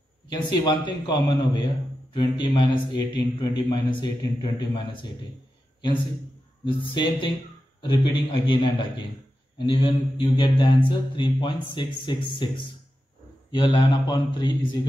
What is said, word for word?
You can see one thing common over here, twenty minus eighteen, twenty minus eighteen, twenty minus eighteen. You can see the same thing repeating again and again, and even you get the answer three point six six six. Here ln upon three is equal